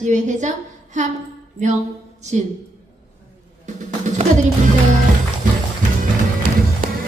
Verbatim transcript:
지회 회장 함명진 축하드립니다.